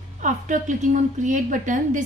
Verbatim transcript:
After clicking on create button, this